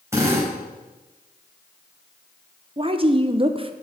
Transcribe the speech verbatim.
Why do you look